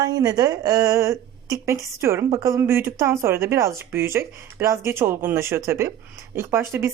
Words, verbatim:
Ben yine de e, dikmek istiyorum. Bakalım büyüdükten sonra da birazcık büyüyecek. Biraz geç olgunlaşıyor tabii. İlk başta biz